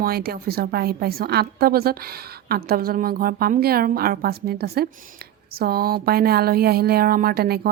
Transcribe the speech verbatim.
মই এতিয়া অফিচৰ পৰা আহি পাইছোঁ আঠটা বজাত আঠটা বজাত মই ঘৰ পামগৈ আৰু আৰু পাঁচ মিনিট আছে চ' উপায় নাই আলহী আহিলে আৰু আমাৰ তেনেকুৱা